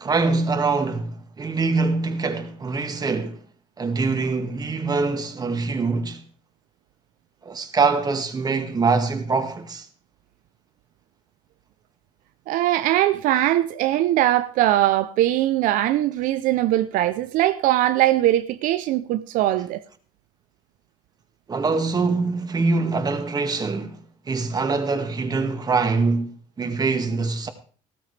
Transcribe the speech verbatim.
Crimes around illegal ticket resale and during events are huge. Scalpers make massive profits. Uh, and fans end up uh, paying unreasonable prices, like online verification could solve this. And also, fuel adulteration is another hidden crime we face in the society.